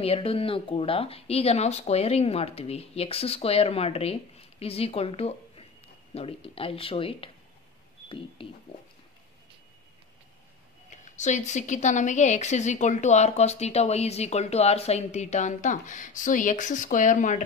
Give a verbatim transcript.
ಎರಡನ್ನೂ ಕೂಡ ಈಗ ನಾವು ಸ್ಕ್ವೇರಿಂಗ್ ಮಾಡ್ತೀವಿ. ಎಕ್ಸ್ ಸ್ಕ್ವೇರ್ ಮಾಡ್ರಿ ಈಸ್ ಈಕ್ವಲ್ ಟು ನೋಡಿ I will show it P T O. So ಇದು ಸಿಕ್ಕಿತಾ ನಮಗೆ X is equal to R cos theta, Y is equal to R sign theta ಅಂತ. ಸೊ ಎಕ್ಸ್ ಸ್ಕ್ವೇರ್ ಮಾಡ್ರಿ